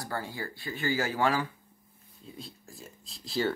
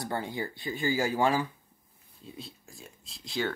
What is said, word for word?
Bernie, here, here, here you go. You want them? Here.